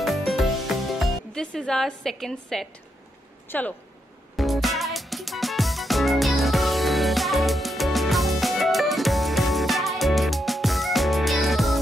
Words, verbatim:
This is our second set. Chalo.